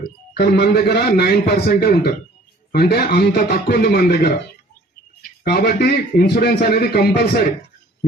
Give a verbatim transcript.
కానీ మన దగ్గర నైన్ పర్సెంటే ఉంటుంది, అంటే అంత తక్కువ ఉంది మన దగ్గర. కాబట్టి ఇన్సూరెన్స్ అనేది కంపల్సరీ.